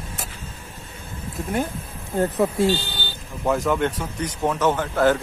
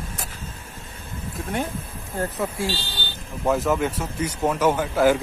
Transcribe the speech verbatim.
कितने? एक सौ तीस। भाई साहब एक सौ तीस पाउंड हुआ है टायर।